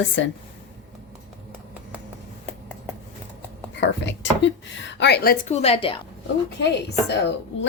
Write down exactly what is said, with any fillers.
Listen. Perfect. All right, let's cool that down. Okay, so